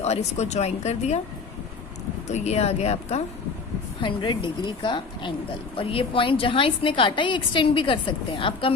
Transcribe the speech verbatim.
और इसको ज्वाइन कर दिया तो ये आ गया आपका हंड्रेड डिग्री का एंगल। और ये पॉइंट जहां इसने काटा ये एक्सटेंड भी कर सकते हैं आपका